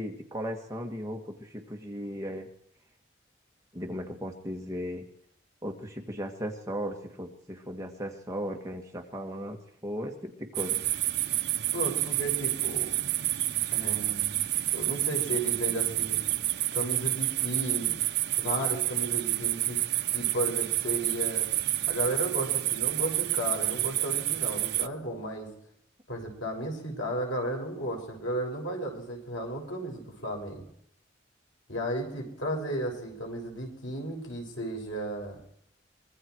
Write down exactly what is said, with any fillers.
de coleção de roupa, outros tipos de, é, de, como é que eu posso dizer, outros tipos de acessórios, se for, se for de acessório que a gente está falando, se for esse tipo de coisa. Pronto, porque tipo, é, eu não sei se eles ainda assim, camisa de time, várias camisas de time que, que por exemplo, seria. A galera gosta assim, não gosta de cara, não gosta original, então é bom, mas, por exemplo, da minha cidade a galera não gosta, a galera não vai dar duzentos reais numa camisa do Flamengo. E aí, tipo, trazer assim, camisa de time que seja